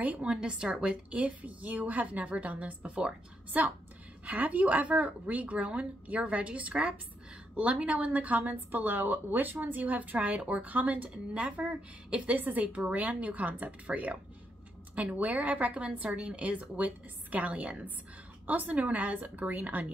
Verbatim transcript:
Great one to start with if you have never done this before. So, have you ever regrown your veggie scraps? Let me know in the comments below which ones you have tried, or comment never if this is a brand new concept for you. And where I recommend starting is with scallions, also known as green onions.